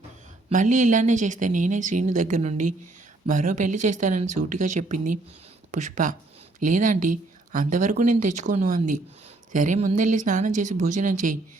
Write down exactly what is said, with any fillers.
మళ్ళీ ఇలానే చేస్తే నేనే శ్రీను దగ్గర నుండి మరో పెళ్లి చేస్తానని సూటిగా చెప్పింది పుష్ప. లేదంటీ, అంతవరకు నేను తెచ్చుకోను అంది. సరే, ముందెళ్ళి స్నానం చేసి భోజనం చేయి,